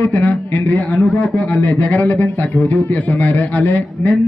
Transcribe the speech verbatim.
inria अनुभव को आले जगह ले बेन ताकि हुजूती समय रे आले